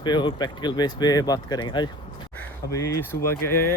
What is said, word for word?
पे और practical base पे बात करेंगे आज। अभी सुबह के